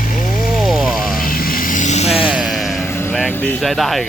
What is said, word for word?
โอ้แม่แรงดีใช้ได้